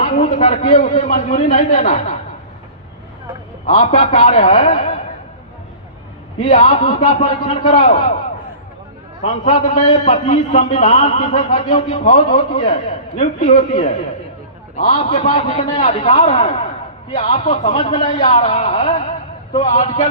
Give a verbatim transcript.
कूद करके उसे मंजूरी नहीं देना। आपका कार्य है कि आप उसका परीक्षण कराओ। संसद में पच्चीस संविधान विशेषज्ञों की फौज होती है, नियुक्ति होती है। आपके पास इतने अधिकार हैं कि आपको समझ में नहीं आ रहा है तो आर्टिकल